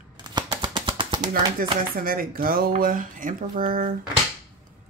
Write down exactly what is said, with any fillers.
You learned this lesson, let it go, Emperor.